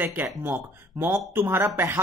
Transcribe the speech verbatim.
कैक mock mock तुम्हारा